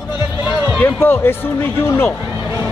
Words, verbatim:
Tiempo, es un y uno.